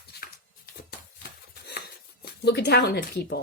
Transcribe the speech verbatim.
Look down at people.